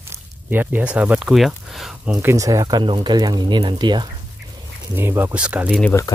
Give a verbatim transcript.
Lihat ya sahabatku ya, mungkin saya akan dongkel yang ini nanti ya. Ini bagus sekali, ini berkat